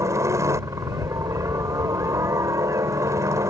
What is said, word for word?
(no speech)